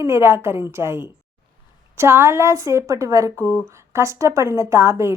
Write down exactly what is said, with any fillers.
నిరాకరించాయి. చాలాసేపటి వరకు కష్టపడిన తాబేలు